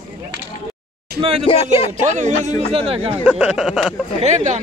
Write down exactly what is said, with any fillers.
Çıkmaydı bakalım. Tadı gözümüzden de kanka. Evden.